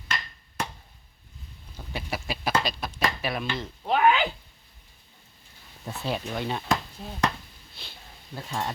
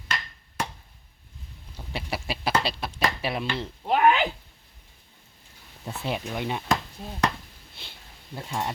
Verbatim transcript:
ตักแตกตักแตกตักแตกตักแตกแต่ละมือว้ายตะแซ่บอยู่ไว้นะแล้วขา